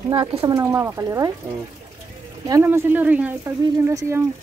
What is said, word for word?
Nakasama ng mama ka, Leroy? Oo. Yan naman si Leroy nga, ipabilin na siyang